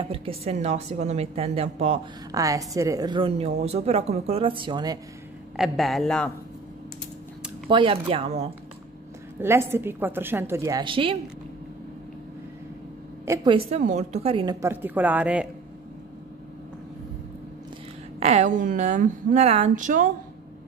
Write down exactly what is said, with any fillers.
perché se no secondo me tende un po' a essere rognoso, però come colorazione è bella. Poi abbiamo l'S P quattrocentodieci e questo è molto carino e particolare, è un, un arancio